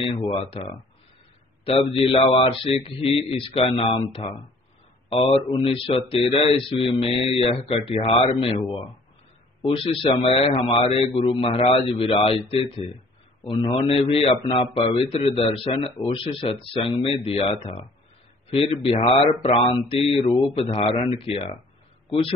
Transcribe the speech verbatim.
हुआ था, तब जिला वार्षिक ही इसका नाम था और उन्नीस सौ तेरह ईस्वी में यह कटिहार में हुआ। उस समय हमारे गुरु महाराज विराजते थे। उन्होंने भी अपना पवित्र दर्शन उस सत्संग में दिया था। फिर बिहार प्रांतीय रूप धारण किया। कुछ